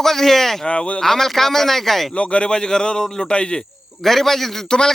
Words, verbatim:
हे आम्हाला कामच नाही काय. लोक गरीबाची घर लुटायचे. गरीबाची तुम्हाला